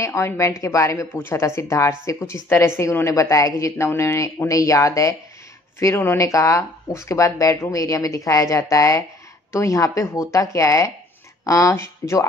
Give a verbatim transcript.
Ointment के बारे में पूछा था सिद्धार्थ से, कुछ इस तरह से उन्होंने बताया कि जितना उन्होंने उन्हें याद है। फिर उन्होंने कहा, उसके बाद बेडरूम एरिया में दिखाया जाता है। तो यहाँ पे होता क्या है, आ, जो